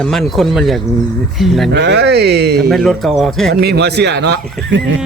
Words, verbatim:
มันคนมันอยากนั่นเอ้ยทำไมรถก็ออกแค่มันมีหัวเสียเนาะ